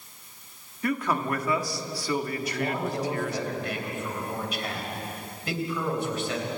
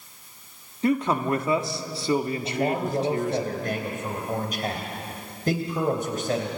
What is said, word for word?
Do come with us, Sylvie entreated with tears. The day before Orange had. Big pearls were set